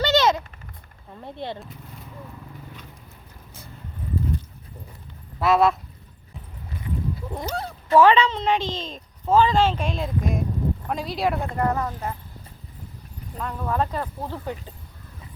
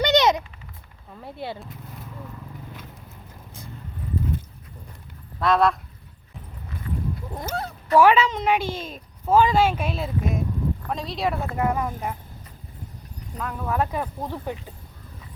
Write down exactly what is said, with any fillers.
அமைதியாரு அமைதியாரு வா வா போடா முன்னாடி ஃபோன் தான் என் கையில் இருக்குது உன்னை வீடியோ எடுக்கிறதுக்காக தான் வந்தேன் நாங்கள் வளர்க்க புது பெட்டு